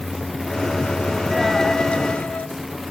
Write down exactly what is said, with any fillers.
(no speech)